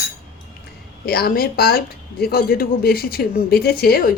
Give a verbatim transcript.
এই আমের পাল্প যে যেটুকু বেশি বেঁচেছে ওই